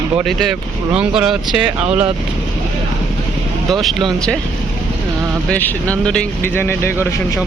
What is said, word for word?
বডিতে রং করা হচ্ছে আওলাদ দশ লঞ্চে। বেশ নান্দনিক ডিজাইনের ডেকোরেশন